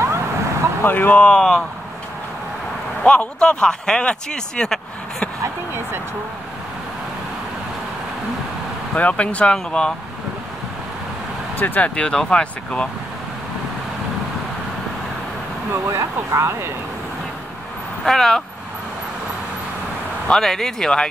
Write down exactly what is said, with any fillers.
係喎，哇好多排啊，黐線啊！ I think it's a tour。佢有冰箱嘅噃，即係真係釣到翻去食嘅喎。唔係喎，有一個假嚟嚟。Hello， 我哋呢條係